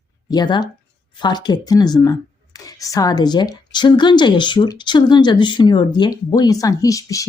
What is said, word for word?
Ya da fark ettiniz mi? Sadece çılgınca yaşıyor, çılgınca düşünüyor diye bu insan hiçbir şey